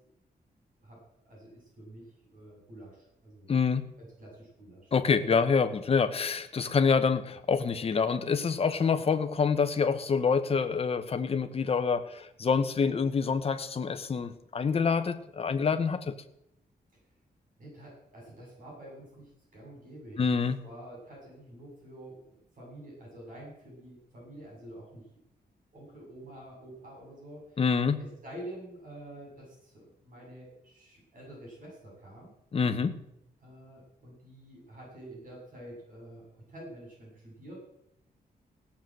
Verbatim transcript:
Habe also, ist für mich, äh, Gulasch, also, Mhm. ganz klassisch Gulasch. Okay, ja, ja, gut, ja. Das kann ja dann auch nicht jeder. Und ist es auch schon mal vorgekommen, dass ihr auch so Leute, äh, Familienmitglieder oder sonst wen irgendwie sonntags zum Essen eingeladet eingeladen hattet? Ne, tat also, das war bei uns nicht gang und gäbe. Das Mhm. war tatsächlich nur für Familie, also, rein für die Familie, also, auch nicht Onkel, Oma, Opa oder so. Mhm. Es sei denn, äh, dass meine sch ältere Schwester kam, Mhm. äh, und die hatte in der Zeit, äh, Hotelmanagement studiert